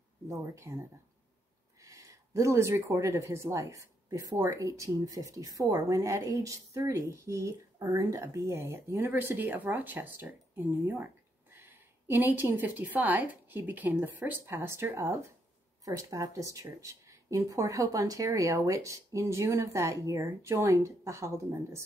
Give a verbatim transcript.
Lower Canada. Little is recorded of his life before eighteen fifty-four, when at age thirty he earned a B A at the University of Rochester in New York. In eighteen fifty-five, he became the first pastor of First Baptist Church in Port Hope, Ontario, which in June of that year joined the Haldimand Association.